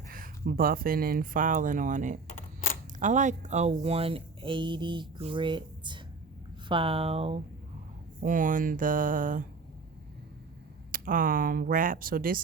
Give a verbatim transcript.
buffing and filing on it. I like a one eighty grit file on the um, wrap. So this